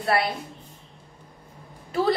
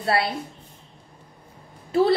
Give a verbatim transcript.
design. Two